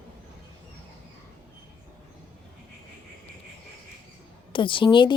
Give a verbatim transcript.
তো ঝিঙে দিয়ে